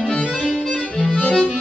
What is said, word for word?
(no speech)